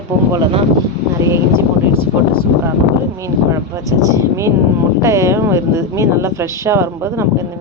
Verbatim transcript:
எப்பவும் போல தான் நிறைய இஞ்சி பூண்டு இடித்து போட்டு சூப்பரான ஒரு மீன் குழம்பு வச்சாச்சு. மீன் முட்டையும் இருந்தது. மீன் நல்லா ஃப்ரெஷ்ஷாக வரும்போது நமக்கு இந்த